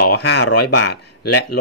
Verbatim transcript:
ต่อห้าร้อยบาทและ